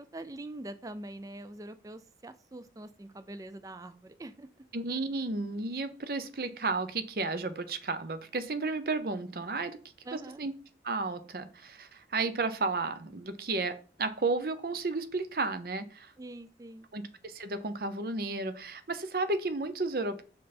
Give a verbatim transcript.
fruta linda também, né, os europeus se assustam, assim, com a beleza da árvore. Sim, e pra explicar o que que é a jabuticaba? Porque sempre me perguntam: "Ai, do que que você Aham. sente falta?". Aí pra falar do que é a couve eu consigo explicar, né. Sim, sim. Muito parecida com cavolo negro, mas você sabe que muitos europe